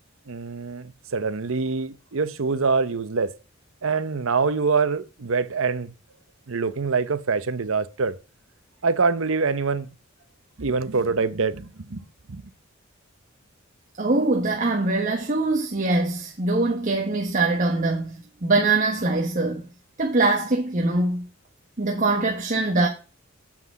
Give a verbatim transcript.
Mm, suddenly, your shoes are useless, and now you are wet and looking like a fashion disaster. I can't believe anyone even prototyped that. Oh, the umbrella shoes. Yes, don't get me started on the banana slicer. The plastic, you know, the contraption, the